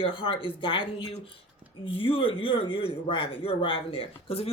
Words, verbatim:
your heart is guiding you, you're you're you're arriving. You're arriving there. Because if you